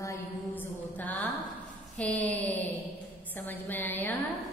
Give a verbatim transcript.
Use होता है। समझ में आया?